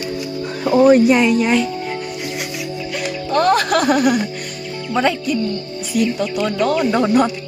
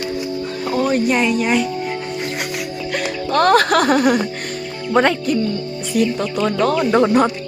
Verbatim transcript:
โอ้ยใหญ่ใหญ่โอ้บ่ได้กินซีนโตๆโดนโดนเนาะ